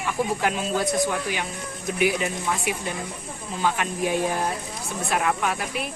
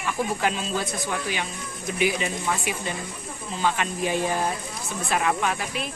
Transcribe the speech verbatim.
aku bukan membuat sesuatu yang gede dan masif dan memakan biaya sebesar apa, tapi